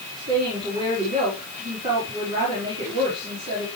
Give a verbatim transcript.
staying to where he built, he felt would rather make it worse instead of